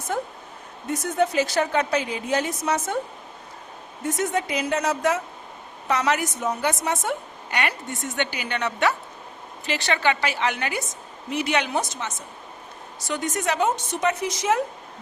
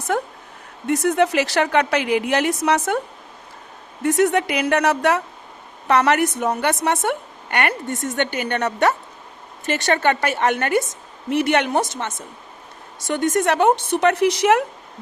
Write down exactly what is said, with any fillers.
muscle. This is the flexure carpi radialis muscle. This is the tendon of the palmaris longus muscle, and this is the tendon of the flexure carpi ulnaris medial most muscle. So this is about superficial